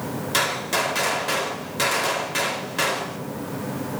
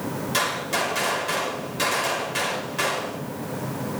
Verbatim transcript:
(no speech)